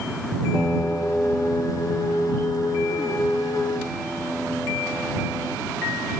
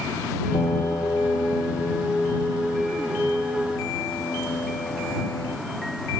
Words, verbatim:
(no speech)